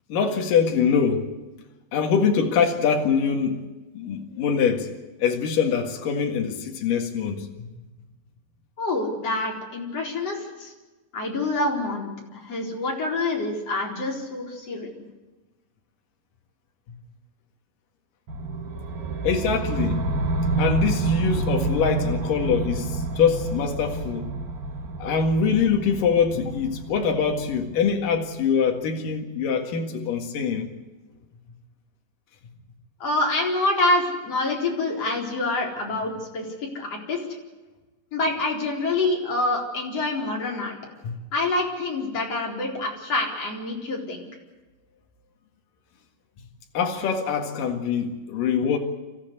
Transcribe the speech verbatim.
Not recently, no. I'm hoping to catch that new Monet exhibition that's coming in the city next month. Oh, that Impressionists? I do love Mont. His water lilies are just so serene. Exactly. And this use of light and color is just masterful. I'm really looking forward to it. What about you? Any arts you are taking you are keen to on seeing? Uh, I'm not as knowledgeable as you are about specific artists, but I generally uh, enjoy modern art. I like things that are a bit abstract and make you think. Abstract arts can be rewarding